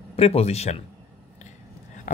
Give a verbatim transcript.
preposition.